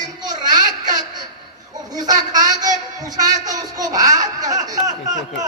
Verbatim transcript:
इनको रात कहते, वो भूसा खा गए, पूछा तो उसको भात कहते।